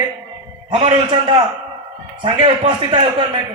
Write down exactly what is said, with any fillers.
हमर उलचंदा संगे उपस्थित आहे ओकर में